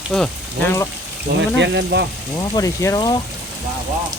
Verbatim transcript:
เออยังหรอผมไม่เชียร์เงินบ่โอ้พอดีเชียร์หรอว้าว